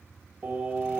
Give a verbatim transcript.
Oh.